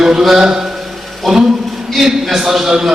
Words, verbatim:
ve onun ilk mesajlarını